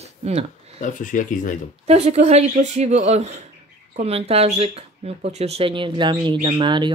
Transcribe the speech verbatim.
No. Zawsze się jakieś znajdą. Także kochani, prosimy o komentarzyk, no, pocieszenie dla mnie i dla Mario.